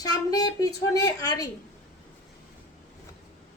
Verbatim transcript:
সামনে পিছনে আড়ি,